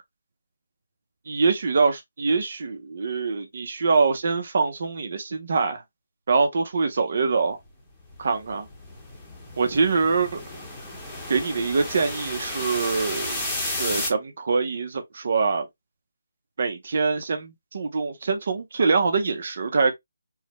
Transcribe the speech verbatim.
也许到，也许你需要先放松你的心态，然后多出去走一走，看看。我其实给你的一个建议是，对，咱们可以怎么说啊？每天先注重，先从最良好的饮食开